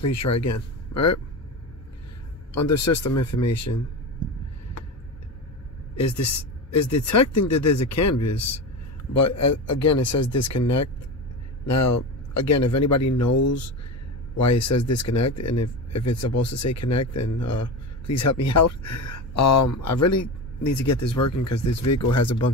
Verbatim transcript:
Please try again. All right. Under system information, is this is detecting that there's a canvas, but uh, again it says disconnect. Now again, if anybody knows why it says disconnect and if if it's supposed to say connect, then uh, please help me out. Um, I really need to get this working because this vehicle has a bunch